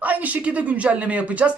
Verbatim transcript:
Aynı şekilde güncelleme yapacağız.